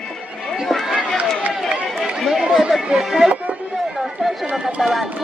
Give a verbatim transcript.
年齢別高校リレーの選手の方は